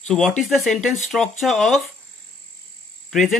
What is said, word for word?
So what is the sentence structure of present